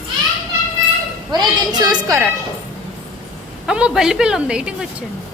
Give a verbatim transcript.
ఒరే దీన్ని చూసుకోరా. అమ్మో బల్లి పిల్ల ఉంది, ఎయిటింగ్ వచ్చాను.